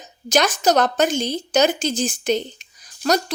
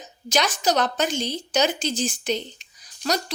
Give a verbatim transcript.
जास्त वापरली तर ती झिजते. मग